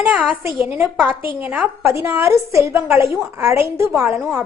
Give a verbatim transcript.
ஆசை என்னன்னு பார்த்தீங்கன்னா பதினாறு செல்வங்களையும் அடைந்து வாழணும்.